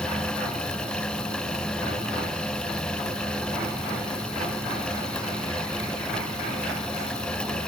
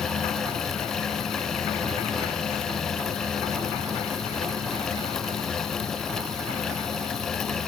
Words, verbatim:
(no speech)